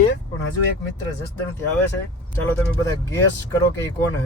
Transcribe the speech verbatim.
પણ હજુ એક મિત્ર જસદણથી આવે છે. ચાલો તમે બધા ગેસ કરો કે એ કોણ